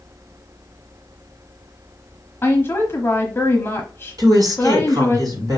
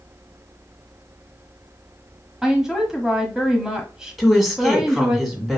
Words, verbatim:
I enjoyed the ride very much. To escape from his bed.